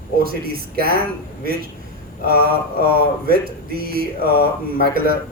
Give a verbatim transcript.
O C T scan which uh, uh, with the uh, macular